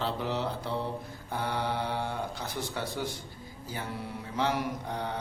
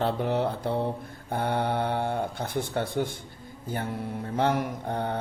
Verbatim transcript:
trouble atau kasus-kasus uh, yang memang uh,